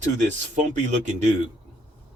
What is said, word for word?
to this fumpy looking dude.